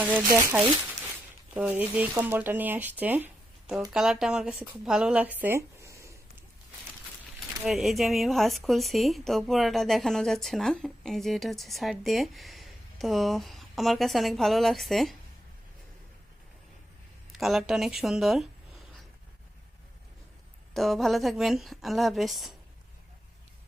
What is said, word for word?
দেখাই। তো এই যে এই কম্বলটা নিয়ে আসছে, তো কালারটা আমার কাছে খুব ভালো লাগছে। এই যে আমি ভাঁজ খুলছি, তো পুরোটা দেখানো যাচ্ছে না, এই যে এটা হচ্ছে সাইড দিয়ে। তো আমার কাছে অনেক ভালো লাগছে, কালারটা অনেক সুন্দর। তো ভালো থাকবেন, আল্লাহ হাফেজ।